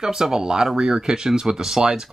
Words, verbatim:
Pickups have a lot of rear kitchens with the slides